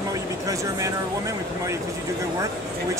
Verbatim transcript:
promote you because you're a man or a woman. We promote you because you do good work. And we